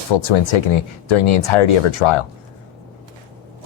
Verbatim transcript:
to Antigone during the entirety of her trial.